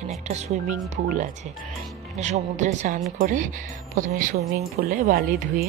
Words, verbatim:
একটা swimming pool আছে, সমুদ্রে স্নান করে প্রথমে সুইমিং পুলে বালি ধুয়ে